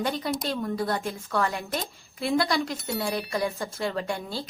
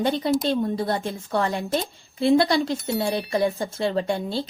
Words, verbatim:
అందరికంటే ముందుగా తెలుసుకోవాలంటే క్రింద కనిపిస్తున్న రెడ్ కలర్ సబ్స్క్రైబ్ బటన్ ని